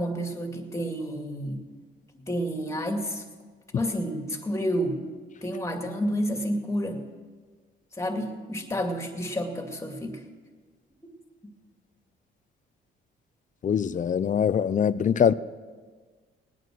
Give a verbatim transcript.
uma pessoa que tem, que tem AIDS, tipo assim, descobriu, tem um AIDS, é uma doença sem cura, sabe? O estado de choque que a pessoa fica. Pois é, não é, não é brincadeira.